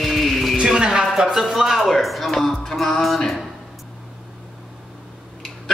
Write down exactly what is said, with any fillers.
Two and a half cups of flour. Come on, come on in.